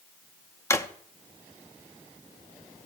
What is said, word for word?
(no speech)